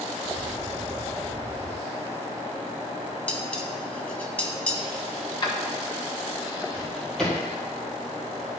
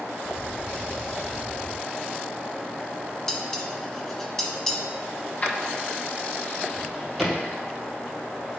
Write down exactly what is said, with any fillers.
(no speech)